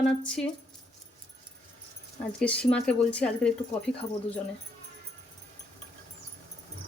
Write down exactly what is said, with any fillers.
বানাচ্ছি আজকে। সীমাকে বলছি আজকে একটু কফি খাবো দুজনে।